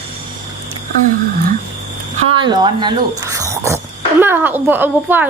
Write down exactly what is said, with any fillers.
พ่อร้อนนะลูกมาเอาเอาเอา